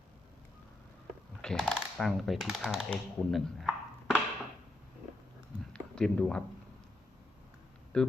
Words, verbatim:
โอเคตั้งไปที่ค่า x คูณหนึ่งนะจิ้มดูครับตึ๊บ